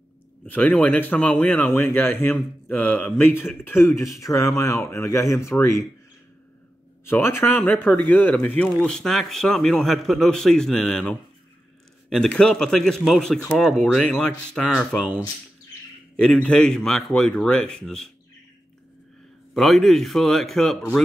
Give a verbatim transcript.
So anyway, next time I went, I went and got him, uh, me two, two just to try them out. And I got him three. So I try them. They're pretty good. I mean, if you want a little snack or something, you don't have to put no seasoning in them. And the cup, I think it's mostly cardboard. It ain't like the styrofoam. It even tells you microwave directions. But all you do is you fill that cup with